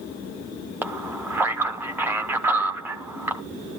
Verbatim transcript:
Frequency change approved.